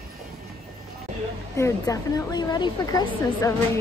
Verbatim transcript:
They're definitely ready for Christmas over here.